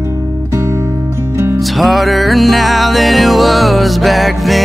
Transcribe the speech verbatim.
It's harder now than it was back then.